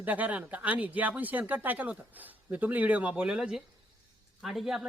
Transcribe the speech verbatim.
दखा राहणार. आणि जे आपण शेणखत टाकेलं होतं मी तुम्हाला व्हिडिओમાં बोलेलं जे आणि जे आपलं